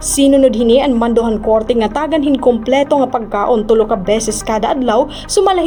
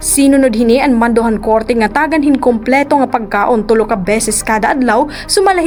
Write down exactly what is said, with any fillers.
Sinunod hini ang mandohan korte nga tagan hin kompleto nga pagkaon tulo ka beses kada adlaw sumalahi